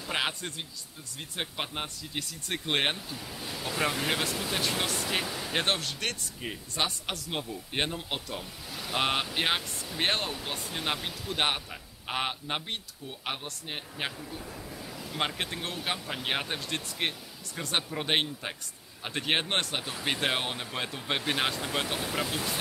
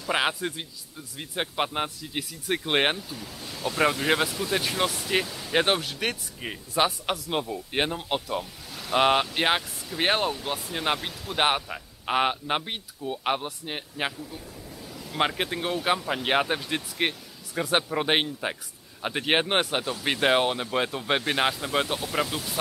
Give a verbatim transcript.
práci s, víc, s více jak patnácti tisíci klientů. Opravdu, že ve skutečnosti je to vždycky zas a znovu jenom o tom, uh, jak skvělou vlastně nabídku dáte. A nabídku a vlastně nějakou marketingovou kampaň děláte vždycky skrze prodejní text. A teď je jedno, jestli je to video, nebo je to webinář, nebo je to opravdu psaný